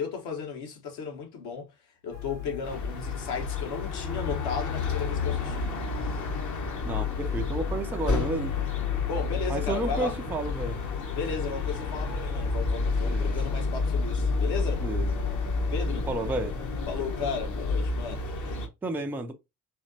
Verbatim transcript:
Eu tô fazendo isso, tá sendo muito bom. Eu tô pegando alguns insights que eu não tinha notado na primeira vez que eu assisti. Não, perfeito. Então eu vou fazer isso agora, né? Bom, beleza, mas cara. Mas eu não conheço e falo, velho. Beleza, uma coisa que eu falo pra mim, mano. Vamos trocando mais papo sobre isso, beleza? Beleza. Pedro? Falou, velho. Falou, cara. Boa noite, mano. Também, mano.